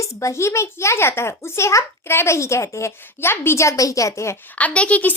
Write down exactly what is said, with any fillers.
जिस बही में किया जाता है उसे हम क्रय बही कहते हैं या बीजक बही कहते हैं। अब देखिए किसी